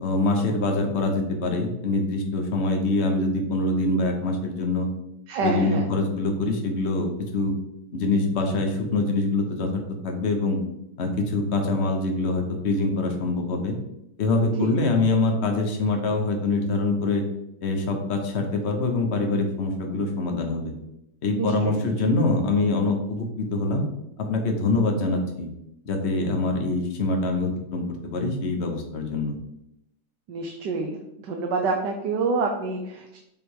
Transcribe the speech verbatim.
অ মাসের বাজার করা যেতে পারে। নির্দিষ্ট সময় দিয়ে আমি যদি পনেরো দিন বা এক মাসের জন্য হ্যাঁ, বিভিন্ন হ্যাঁ। খরচগুলো করি, সেগুলো কিছু জিনিস বাসায় শুকনো জিনিসগুলো তো যথার্থ থাকবে এবং আ কিছু কাঁচামাল যেগুলো হয়তো ফ্রিজিং করা সম্ভব হবে। এভাবে জি। করলে আমি আমার কাজের সীমাটাও হয়তো নির্ধারণ করে এ সব কাজ সারতে পারবো এবং পারিবারিক সমস্যাগুলো সমাধান হবে। এই জি, পরামর্শের জন্য আমি অন উপকৃত হলাম। আপনাকে ধন্যবাদ জানাচ্ছি। যাতে আমার এই সীমাটা আমি অতিক্রম করতে পারি সেই ব্যবস্থার জন্য। নিশ্চয়ই। ধন্যবাদ আপনাকেও। আপনি